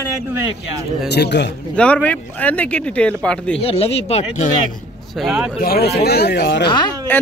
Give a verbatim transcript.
जफर भाई इन्हें की डिटेल पट दी यार लवी पट है सही यार